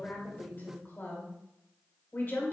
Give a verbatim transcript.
rapidly to the club. We jumped